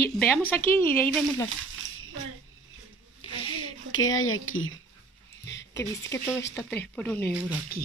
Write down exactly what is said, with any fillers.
Y veamos aquí y de ahí vemos las... Vale. ¿Qué hay aquí? Que dice que todo está tres por un euro aquí.